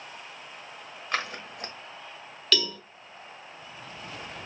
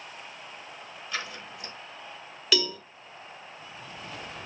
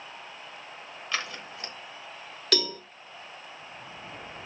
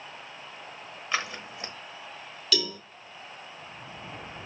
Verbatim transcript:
(no speech)